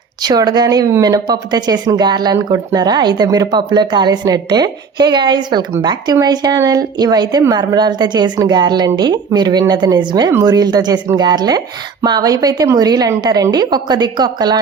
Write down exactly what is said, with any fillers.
చూడగానే మినపప్పుతో చేసిన గారెలు అనుకుంటున్నారా? అయితే మినపప్పులో కాలేసినట్టే. Hey guys, welcome back to my channel. ఇవైతే మరమరాలతో చేసిన గారెలండి. మీరు విన్నది నిజమే, మురీలతో చేసిన గారెలే. మా వైపు అయితే మురీలు అంటారండి. ఒక్క దిక్కు ఒక్కలా